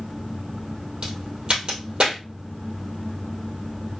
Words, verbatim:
(no speech)